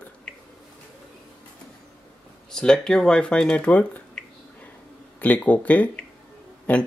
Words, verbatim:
Select your Wi-Fi network, click OK and